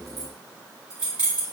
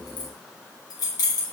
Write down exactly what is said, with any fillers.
(no speech)